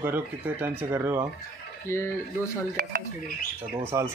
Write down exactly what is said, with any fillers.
कर रहे हो, कितने टाइम से कर रहे हो आप? ये दो साल के आसपास हो गए। अच्छा, दो साल